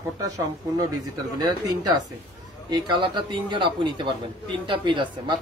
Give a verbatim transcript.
কাপড়টা সম্পূর্ণ ডিজিটাল, তিনটা আছে, এই কালারটা তিনজন আপু নিতে পারবেন, তিনটা পেজ আছে।